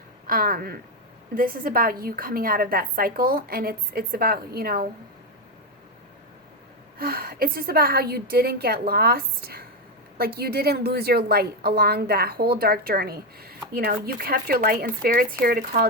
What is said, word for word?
Um, this is about you coming out of that cycle, and it's it's about, you know, it's just about how you didn't get lost. Like, you didn't lose your light along that whole dark journey. You know, you kept your light, and Spirit's here to call